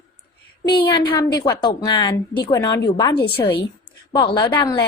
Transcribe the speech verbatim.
มีงานทำดีกว่าตกงานดีกว่านอนอยู่บ้านเฉยๆบอกแล้วดังแล้ว